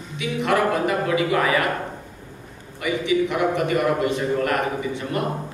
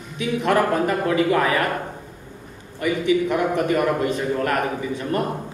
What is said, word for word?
तीन खरब भन्दा बढीको आयात अहिले तीन खरब कति अरब भइसक्यो होला आजको दिनसम्म